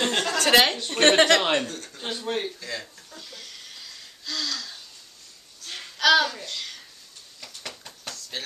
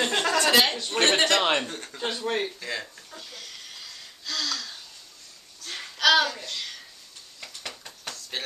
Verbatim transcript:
Today? Just wait the time. Just wait. Yeah. Um.